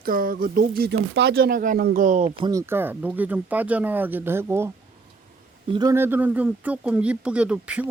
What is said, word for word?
그 녹이 좀 빠져나가는 거 보니까 녹이 좀 빠져나가기도 하고, 이런 애들은 좀 조금 이쁘게도 피고